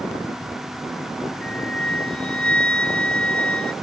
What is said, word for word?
(no speech)